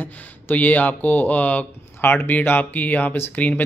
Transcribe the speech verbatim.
तो ये आपको हार्ट बीट आपकी यहाँ पे स्क्रीन पे